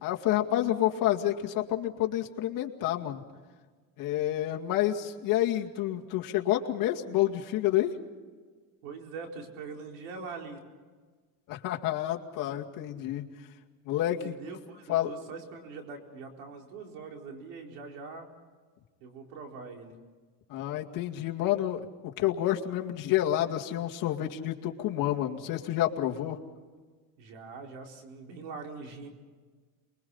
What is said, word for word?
Aí eu falei, rapaz, eu vou fazer aqui só para me poder experimentar, mano. É, mas, e aí, tu, tu chegou a comer esse bolo de fígado aí? Pois é, tô esperando um dia lá ali. Ah, tá, entendi. Moleque, eu, fala... eu tô só esperando, já, já tá umas duas horas ali e já já eu vou provar ele. Ah, entendi. Mano, o que eu gosto mesmo de gelado, assim, é um sorvete de Tucumã, mano. Não sei se tu já provou. Já, já sim, bem laranjinha.